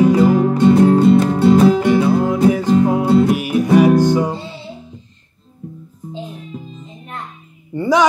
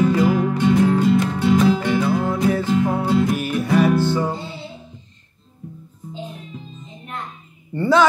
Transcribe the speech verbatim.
And on his farm he had some nuts.